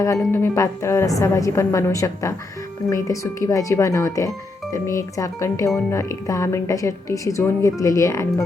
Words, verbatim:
घालून तुम्ही पातळ रस्सा भाजी पण बनवू शकता, पण मी इथे सुकी भाजी बनवते. तर मी एक झाकण ठेवून एक दहा मिनटासाठी शिजवून घेतलेली आहे आणि मग